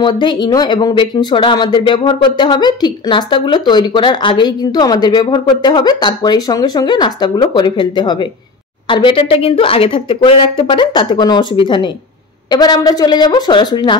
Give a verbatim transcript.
মধ্যে ইনো এবং baking soda আমাদের ব্যবহার করতে হবে। ঠিক নাস্তাগুলো তৈরি করার আগেই কিন্তু আমাদের ব্যবহার করতে হবে, তারপরেই সঙ্গে সঙ্গে নাস্তাগুলো করে ফেলতে হবে। আর ব্যাটারটা কিন্তু আগে থাকতে করে রাখতে পারেন, তাতে কোনো অসুবিধা নেই। এবার আমরা চলে যাব সরাসরি